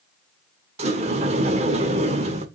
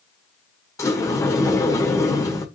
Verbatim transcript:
(no speech)